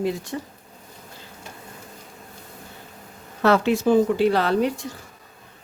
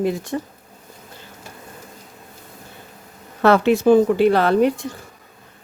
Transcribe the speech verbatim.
मिर्च, half tea spoon कुटी लाल मिर्च,